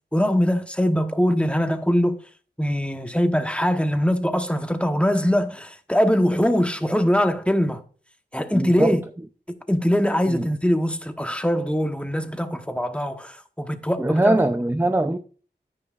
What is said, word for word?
ورغم ده سايبه كل الهنا ده كله، وسايبه الحاجه اللي مناسبه اصلا لفطرتها، ونازله تقابل وحوش وحوش بمعنى الكلمه. يعني انت ليه بالظبط. انت ليه عايزه مم. تنزلي وسط الاشرار دول، والناس بتاكل في بعضها وبتوقف بتعمل. الهنا الهنا